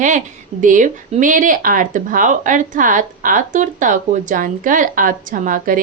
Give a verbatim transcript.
है। देव, मेरे आर्तभाव अर्थात आतुरता को जानकर आप क्षमा करें।